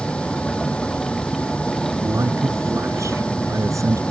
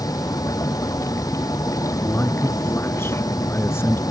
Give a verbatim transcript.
Like a flash, I ascended